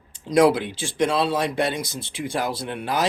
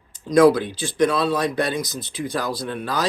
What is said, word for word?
Nobody. Just been online betting since two thousand nine.